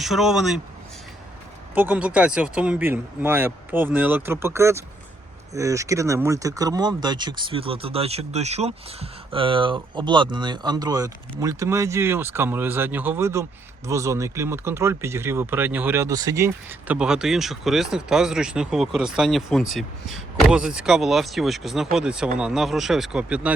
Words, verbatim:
Розчарований. По комплектації автомобіль має повний електропакет, шкіряне мультикермо, датчик світла та датчик дощу, обладнаний Android мультимедією з камерою заднього виду, двозонний клімат-контроль, підігріви переднього ряду сидінь та багато інших корисних та зручних у використанні функцій. Кого зацікавила автівочка, знаходиться вона на Грушевського, п'ятнадцять.